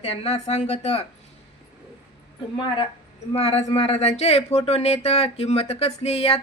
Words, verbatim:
त्यांना सांगत महाराज महाराजांचे फोटो नेत किंमत कसली यात